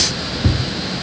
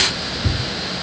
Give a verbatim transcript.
(no speech)